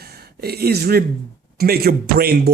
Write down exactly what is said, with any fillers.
is really make your brain